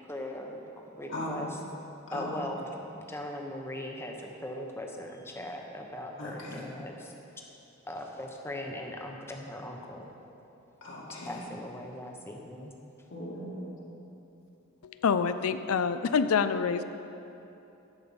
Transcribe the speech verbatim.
prayer request. Oh, Uh, oh, well, Donna Marie has a prayer request in the chat about her okay, dad's uh, best friend and uncle and her uncle okay. passing away last evening. Oh, I think uh, Donna raised